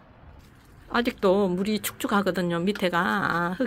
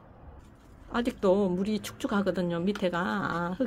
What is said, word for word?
아직도 물이 축축하거든요. 밑에가